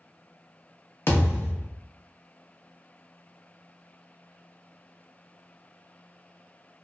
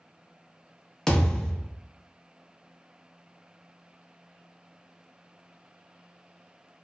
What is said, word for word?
(no speech)